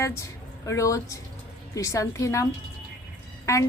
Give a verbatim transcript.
Rose chrysanthemum and